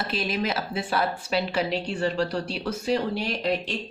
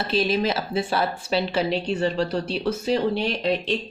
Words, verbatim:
अकेले में अपने साथ स्पेंड करने की ज़रूरत होती है, उससे उन्हें एक